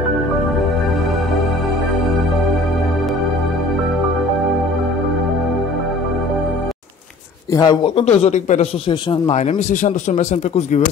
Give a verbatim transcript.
Yeah, welcome to Exotic Pet Association. My name is Ishan. दोस्तों मैं पे कुछ गिवेस